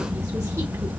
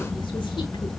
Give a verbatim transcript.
this was heat cool.